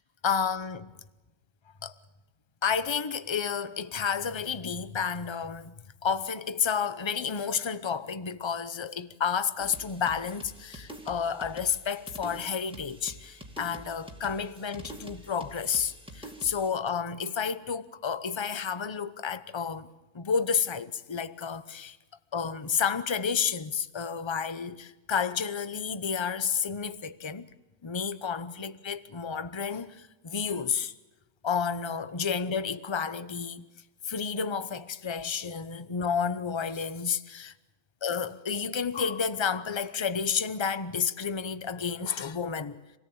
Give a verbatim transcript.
Um, I think uh, it has a very deep and um, often it's a very emotional topic because it asks us to balance uh, a respect for heritage and a commitment to progress. So um, if I took, uh, if I have a look at um, both the sides, like uh, um, some traditions, uh, while culturally they are significant, may conflict with modern views on uh, gender equality, freedom of expression, non-violence. Uh, you can take the example like tradition that discriminate against women